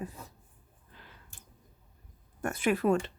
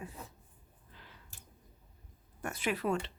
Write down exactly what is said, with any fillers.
That's straightforward.